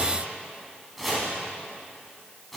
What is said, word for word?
(no speech)